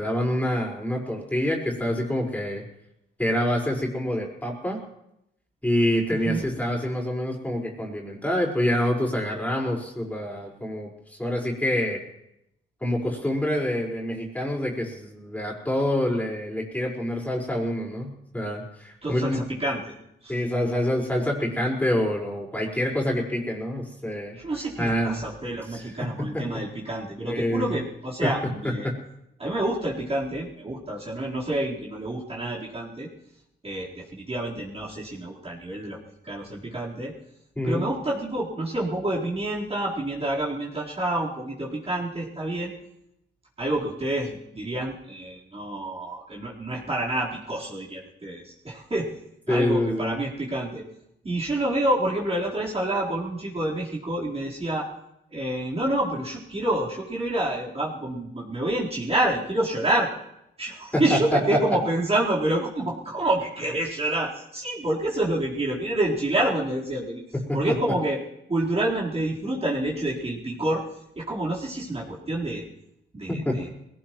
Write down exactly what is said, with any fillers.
daban una, una tortilla que estaba así como que, que era base así como de papa y tenía así, estaba así más o menos como que condimentada y pues ya nosotros agarramos uh, como, pues ahora sí que como costumbre de, de mexicanos de que de a todo le, le quiere poner salsa a uno, ¿no? O sea, Todo muy, salsa picante. sí, salsa, salsa, salsa picante o, o cualquier cosa que pique, ¿no? Este, Yo no sé qué les pasa a ah, ustedes los mexicanos con el tema del picante, pero te juro eh, que, o sea, eh, a mí me gusta el picante, me gusta, o sea, no, no soy alguien que no le gusta nada de picante, eh, definitivamente no sé si me gusta al nivel de los mexicanos el picante, pero me mm, gusta tipo, no sé, un poco de pimienta, pimienta de acá, pimienta de allá, un poquito picante, está bien, algo que ustedes dirían, eh, no, que no, no es para nada picoso, dirían ustedes. sí, Algo que para mí es picante. Y yo lo veo, por ejemplo, la otra vez hablaba con un chico de México y me decía, eh, no, no, pero yo quiero, yo quiero ir a, va- me voy a enchilar, quiero llorar. Y yo me quedé como pensando, pero ¿cómo, cómo que querés llorar? Sí, porque eso es lo que quiero, quiero ir a enchilarme, me decía. Porque es como que culturalmente disfrutan el hecho de que el picor es como, no sé si es una cuestión de, de, de-